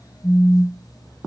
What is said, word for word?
(no speech)